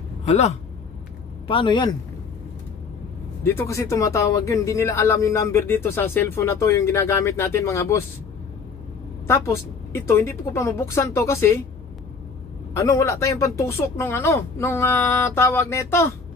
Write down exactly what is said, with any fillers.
Hala, paano yan? Dito kasi tumatawag yun. Hindi nila alam yung number dito sa cellphone na to, yung ginagamit natin mga boss. Tapos ito, hindi ko pa mabuksan to kasi ano, wala tayong pantusok nung ano, nung uh, tawag na ito.